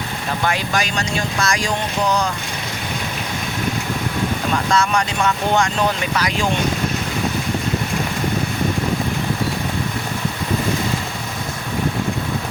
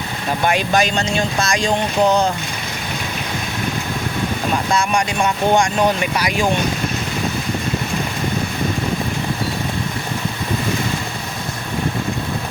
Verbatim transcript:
Nabaybay man yung payong ko. Tama-tama din makakuha noon, may payong.